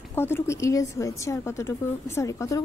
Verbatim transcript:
কতটুকু ইরেজ হয়েছে আর কতটুকু সরি কতটুকু